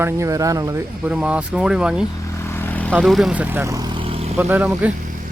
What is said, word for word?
ആണ് ഇനി വരാനുള്ളത്. അപ്പോൾ ഒരു മാസ്കും കൂടി വാങ്ങി അതുകൂടി ഒന്ന് സെറ്റാക്കണം. അപ്പോൾ എന്തായാലും നമുക്ക്